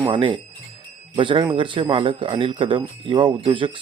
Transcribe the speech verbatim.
माने, बजरंग नगरचे मालक अनिल कदम, युवा उद्योजक